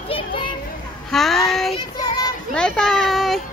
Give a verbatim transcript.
Hi. Bye bye.